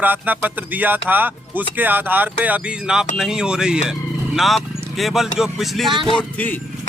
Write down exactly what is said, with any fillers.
प्रार्थना पत्र दिया था उसके आधार पे अभी नाप नहीं हो रही है। नाप केवल जो पिछली रिपोर्ट थी